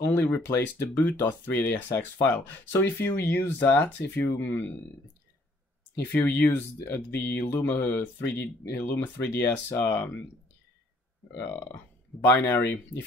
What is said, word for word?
only replace the boot dot three D S X file. So if you use that, if you if you use the Luma three D Luma three D S um, uh, binary, if